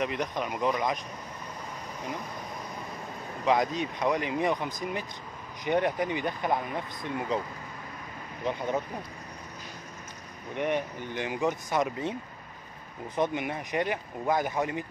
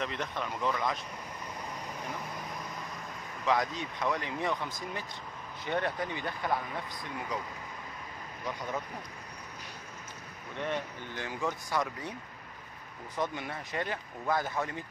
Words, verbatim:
ده بيدخل على المجاور العشري هنا، وبعديه بحوالي مية وخمسين متر شارع تاني بيدخل على نفس المجاور. بقى لحضراتكم وده المجاور تسعة وأربعين، وقصاد منها شارع، وبعد حوالي مية